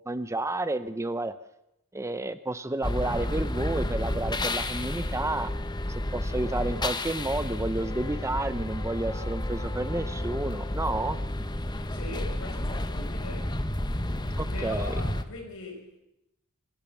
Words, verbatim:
mangiare, le dico guarda, eh, posso lavorare per voi, per lavorare per la comunità, se posso aiutare in qualche modo, voglio sdebitarmi, non voglio essere un peso per nessuno, no? Sì, ok.